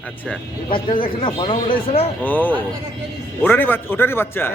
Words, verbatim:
আচ্ছা এই বাচ্চা দেখছ না ফানা উড়াইছে না ও ওটারই বাচ্চা ওটারই বাচ্চা